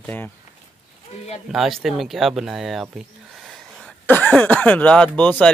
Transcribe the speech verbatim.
हैं नाश्ते में क्या बनाया है आप ही? रात बहुत सारी